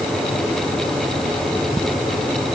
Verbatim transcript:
(no speech)